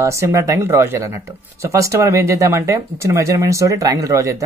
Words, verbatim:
Similar triangle draw చేయాలన్నట్టు. So first మనం ఏం చేద్దామంటే ఇచ్చిన మెజర్మెంట్స్ తోటి ట్రయాంగిల్ డ్రా చేద్దాం.